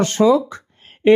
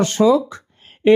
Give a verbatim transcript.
দর্শক